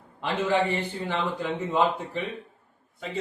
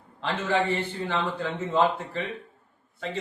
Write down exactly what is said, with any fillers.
ஆண்டவராகிய இயேசுவின் நாமத்தில் அன்பின் வாழ்த்துக்கள்.